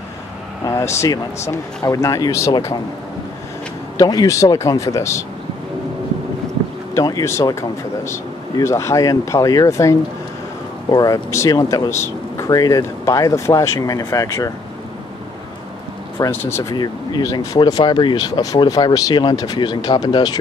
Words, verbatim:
uh, sealants. I would not use silicone. Don't use silicone for this. Don't use silicone for this. Use a high-end polyurethane or a sealant that was created by the flashing manufacturer. For instance, if you're using Fortifiber, use a Fortifiber sealant. If you're using Top Industrial,